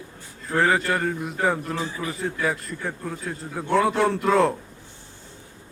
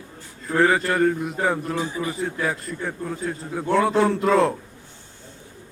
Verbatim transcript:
স্বৈরাচারের বিরুদ্ধে আন্দোলন করেছে, ত্যাগ স্বীকার করেছে, গণতন্ত্র